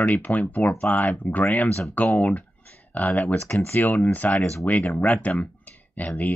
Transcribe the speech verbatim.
thirty point four five grams of gold uh, that was concealed inside his wig and rectum. And the